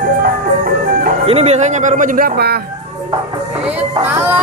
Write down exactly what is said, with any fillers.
Ini biasanya nyampe rumah jam berapa? Malam.